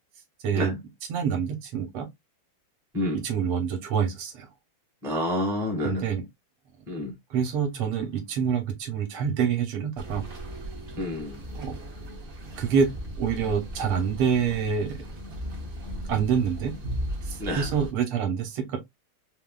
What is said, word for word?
제 네. 친한 남자친구가 이 음. 친구를 먼저 좋아했었어요. 아 네네. 근데 어 음. 그래서 저는 이 친구랑 그 친구를 잘 되게 해 주려다가 음. 어 그게 오히려 잘 안 돼 안 됐는데 네. 그래서 '왜 잘 안 됐을까?'